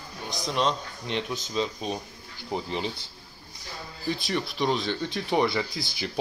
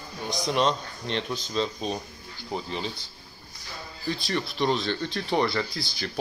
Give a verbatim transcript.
Dostına niyet ve süper ku şkodjolit. Üçü putruzi, üçü toja tisçi.